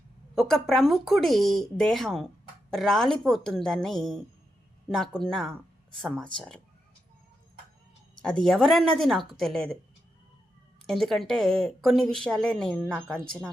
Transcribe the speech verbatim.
ఒక ప్రముఖుడి దేహం రాలిపోతుందని నాకున్న సమాచారం. అది ఎవరన్నది నాకు తెలియదు, ఎందుకంటే కొన్ని విషయాలే నేను నాకు అంచనా